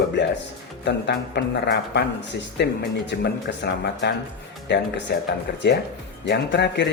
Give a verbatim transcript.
dua belas tentang penerapan sistem manajemen keselamatan dan kesehatan kerja. Yang terakhir